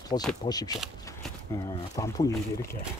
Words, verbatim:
보시, 보십시오. 어, 단풍이 이렇게